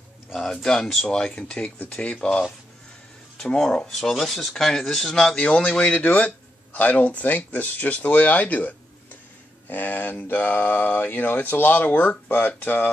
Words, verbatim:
uh, done so I can take the tape off tomorrow. So this is kind of, this is not the only way to do it. I don't think. This is just the way I do it. And, uh, you know, it's a lot of work, but... Uh,